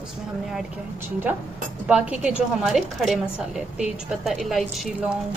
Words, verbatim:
उसमें हमने ऐड किया है जीरा। बाकी के जो हमारे खड़े मसाले, तेज पत्ता, इलायची, लौंग,